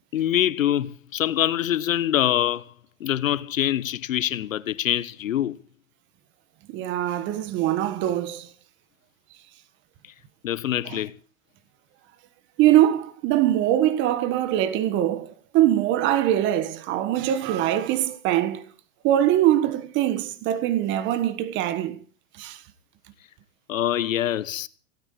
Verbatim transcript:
Me too. Some conversation uh, does not change situation, but they change you. Yeah, this is one of those. Definitely. You know, the more we talk about letting go, the more I realize how much of life is spent holding on to the things that we never need to carry. Uh, yes.